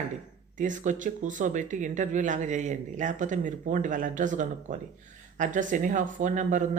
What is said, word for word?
అండి తీసుకొచ్చి కూర్చోబెట్టి ఇంటర్వ్యూ లాగా చేయండి, లేకపోతే మీరు పోండి వాళ్ళ అడ్రస్ కనుక్కోవాలి. అడ్రస్ ఎనీహా ఫోన్ నెంబర్ ఉందా